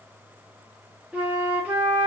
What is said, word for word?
(no speech)